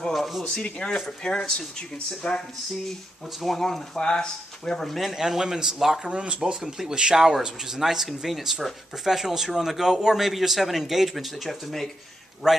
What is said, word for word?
A little seating area for parents so that you can sit back and see what's going on in the class. We have our men and women's locker rooms, both complete with showers, which is a nice convenience for professionals who are on the go, or maybe you just have an engagement that you have to make right